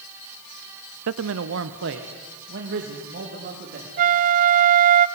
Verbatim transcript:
Set them in a warm place. When risen, mold them up a bit.